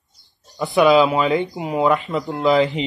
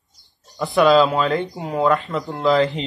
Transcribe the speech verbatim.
আসসালামু আলাইকুম ওয়া রাহমাতুল্লাহি